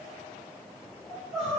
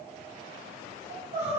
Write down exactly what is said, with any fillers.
(no speech)